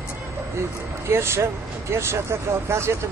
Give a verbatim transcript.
Pierwsza, pierwsza taka okazja to